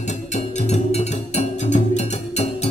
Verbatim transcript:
(no speech)